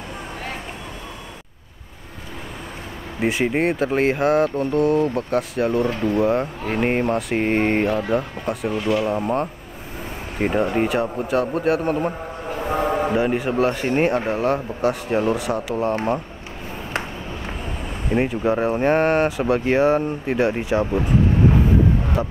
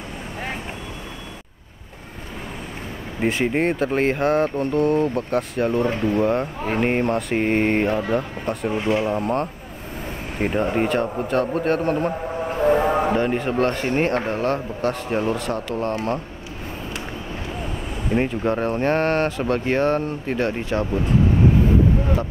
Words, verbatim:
Di sini terlihat untuk bekas jalur dua, ini masih ada bekas jalur dua lama, tidak dicabut-cabut ya teman-teman. Dan di sebelah sini adalah bekas jalur satu lama. Ini juga relnya sebagian tidak dicabut.